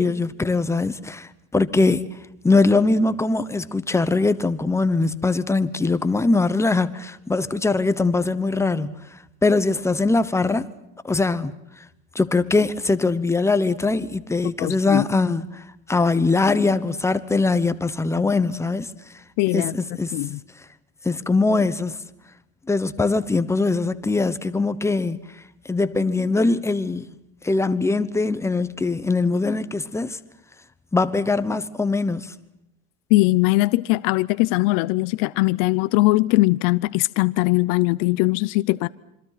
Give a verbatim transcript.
yo, yo creo, ¿sabes? Porque no es lo mismo como escuchar reggaetón como en un espacio tranquilo, como, ay, me va a relajar, vas a escuchar reggaetón, va a ser muy raro. Pero si estás en la farra, o sea, yo creo que se te olvida la letra y, y te dedicas es a, Sí, a, a bailar y a gozártela y a pasarla bueno, ¿sabes? sí, la Es, es, verdad, sí. es, es como esos, de esos pasatiempos o esas actividades que como que eh, dependiendo el, el, el ambiente en el que, en el mood en el que estés, va a pegar más o menos. Sí, imagínate que ahorita que estamos hablando de música, a mí también otro hobby que me encanta es cantar en el baño. A ti, yo no sé si te pasa.